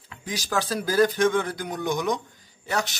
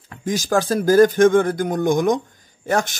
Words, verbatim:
বিশ পার্সেন্ট বেড়ে ফেব্রুয়ারিতে মূল্য হলো একশো